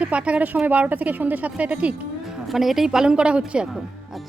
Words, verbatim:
পাঠাগারের সময় বারোটা থেকে সন্ধ্যে সাতটা, এটা ঠিক? মানে এটাই পালন করা হচ্ছে এখন? আচ্ছা।